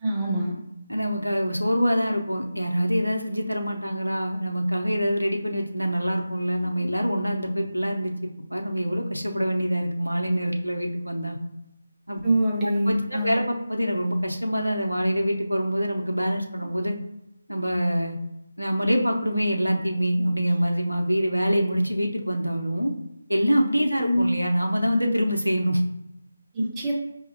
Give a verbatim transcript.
ஆமா. நமக்கு சோர்வா தான் இருக்கும். யாராவது ஏதாவது செஞ்சு தர மாட்டாங்களா? நமக்காக ஏதாவது ரெடி பண்ணி வச்சிருந்தா நல்லாருக்கும்ல. நம்ம எல்லாரும் ஒண்ணா இருந்தப்ப இப்படிலாம் இருந்துச்சு. இப்ப பாரு நம்ம எவ்வளோ கஷ்டப்பட வேண்டியதா இருக்கு. மாலை நேரத்தில வீட்டுக்கு வந்தா. அப்படி ஓ! அப்படி போச்சுன்னா ஆ. வேலை பார்க்கும்போது எனக்கு ரொம்ப கஷ்டமா தான் இருந்தது. மாலையில வீட்டுக்கு வரும்போது நமக்கு பேலன்ஸ் பண்ணும்போது, நம்ப நம்மளே பார்க்கணுமே எல்லாத்தையுமே அப்படிங்கிற மாதிரி மா வீடு வேலைய முடிச்சு வீட்டுக்கு வந்தாலும், எல்லாம் அப்படியே தான் இருக்கும் இல்லையா? நாம தான் வந்து திரும்ப செய்யணும். நிச்சயம்